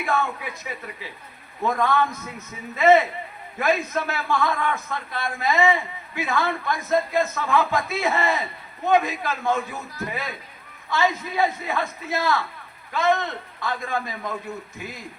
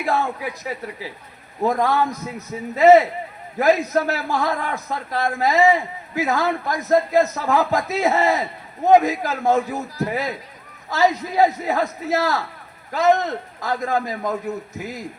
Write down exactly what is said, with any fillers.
गांव के क्षेत्र के वो राम सिंह शिंदे जो इस समय महाराष्ट्र सरकार में विधान परिषद के सभापति हैं, वो भी कल मौजूद थे। ऐसी ऐसी हस्तियां कल आगरा में मौजूद थी।